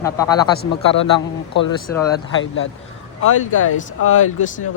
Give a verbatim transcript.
Napakalakas magkaroon ng cholesterol at high blood. Oil guys, oil. Gusto nyo